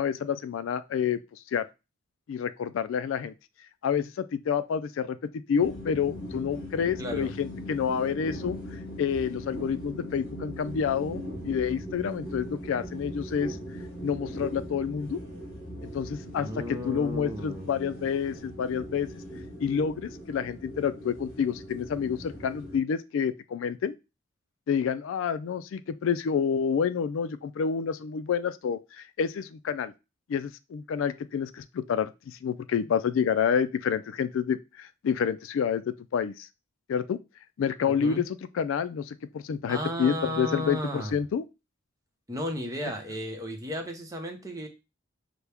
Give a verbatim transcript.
vez a la semana eh, postear y recordarle a la gente. A veces a ti te va a parecer repetitivo, pero tú no crees, claro. Pero hay gente que no va a ver eso. Eh, los algoritmos de Facebook han cambiado y de Instagram, entonces lo que hacen ellos es no mostrarle a todo el mundo. Entonces, hasta que tú lo muestres varias veces, varias veces y logres que la gente interactúe contigo. Si tienes amigos cercanos, diles que te comenten, te digan, ah, no, sí, qué precio, o bueno, no, yo compré unas, son muy buenas, todo. Ese es un canal. Y ese es un canal que tienes que explotar hartísimo porque ahí vas a llegar a diferentes gentes de, de diferentes ciudades de tu país, ¿cierto? Mercado uh-huh. Libre es otro canal, no sé qué porcentaje ah, te pide, tal vez el veinte por ciento. No, ni idea. Eh, hoy día precisamente que